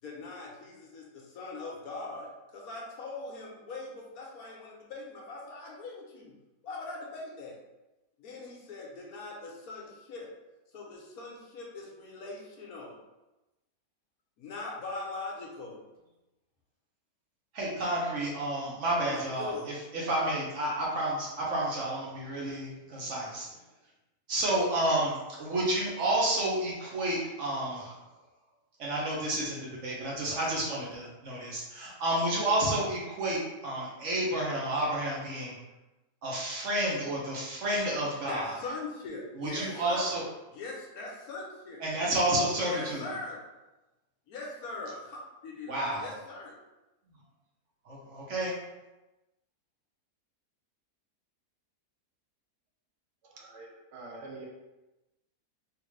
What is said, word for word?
deny Jesus is the Son of God, because I told him way before, that's why I didn't want to debate him. I said, I agree with you. Why would I debate that? Then he said, deny the sonship. So the sonship is relational, not biological. Hey, Concrete, um, my bad, y'all. If if I may, I, I promise I promise y'all I'm gonna be really concise. So um would you also equate um and I know this isn't the debate, but I just I just wanted to know this. Um, would you also equate um Abraham, Abraham being a friend or the friend of God? That's sonship. Would yes, you also sir. Yes, that's sonship. And that's also servitude. Yes, sir. Yes, sir. Wow. Yes, sir. Okay. All right. Uh, let me